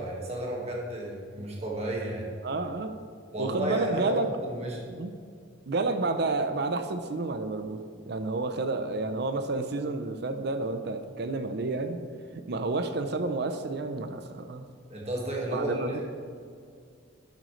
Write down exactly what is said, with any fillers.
ثغرة بجد مش طبيعية يعني. اه اه وخد والله بالك يعني جالك. برضه مش. جالك بعد بعد احسن سيزون مع ليفربول. يعني هو خد، يعني هو مثلا السيزون اللي فات ده لو انت هتتكلم عليه يعني ما هواش كان سبب مؤثر يعني مع أس- انت قصدك اللي مع هو ليفربول.